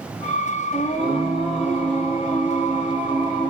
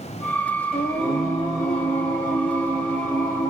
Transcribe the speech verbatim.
(no speech)